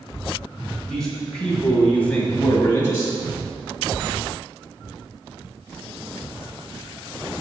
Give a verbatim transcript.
These people you think were religious?